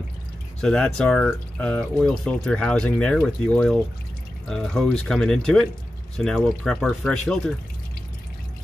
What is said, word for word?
So that's our uh, oil filter housing there with the oil uh, hose coming into it. So now we'll prep our fresh filter.